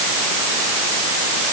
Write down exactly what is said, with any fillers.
(no speech)